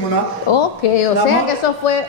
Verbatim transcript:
Ok, o sea que eso fue